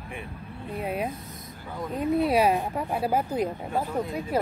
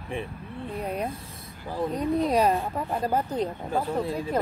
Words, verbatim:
Nih. Iya ya. Ini ya, apa ada batu ya? Kayak batu, kecil.